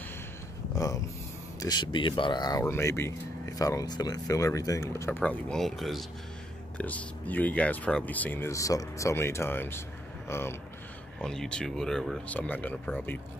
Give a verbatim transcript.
Um, this should be about an hour maybe, if I don't film it, film everything, which I probably won't, because there's, you guys probably seen this so, so many times um, on YouTube, whatever. So I'm not gonna probably